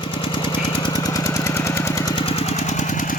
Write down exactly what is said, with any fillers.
(no speech)